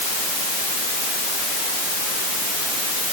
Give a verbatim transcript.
(no speech)